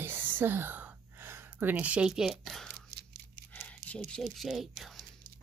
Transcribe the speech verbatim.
So we're going to shake it. Shake, shake, shake.